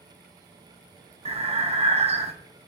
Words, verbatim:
(no speech)